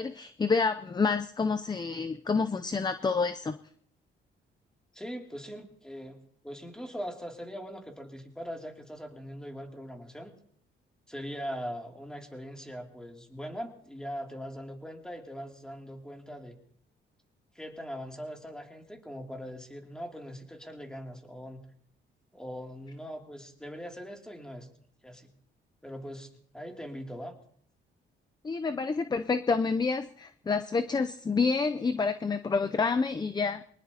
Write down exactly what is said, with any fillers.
y vea más cómo se, cómo funciona todo eso. Sí, pues sí, eh, pues incluso hasta sería bueno que participaras ya que estás aprendiendo igual programación. Sería una experiencia pues buena y ya te vas dando cuenta y te vas dando cuenta de qué tan avanzada está la gente como para decir, no, pues necesito echarle ganas o, o no, pues debería hacer esto y no esto, y así. Pero pues ahí te invito, ¿va? Sí, me parece perfecto. Me envías las fechas bien y para que me programe y ya